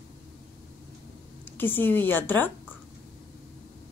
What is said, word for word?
किसी हुई अदरक,